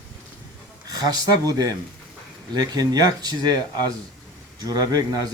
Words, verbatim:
خسته بودیم، لیکن یک چیز از جورابک نازنین